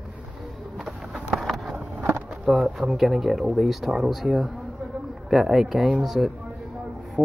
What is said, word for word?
But I'm gonna get all these titles here. About eight games at